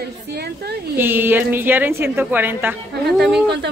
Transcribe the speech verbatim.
seiscientos y, y el millar en ciento cuarenta. Ajá, uh. también contamos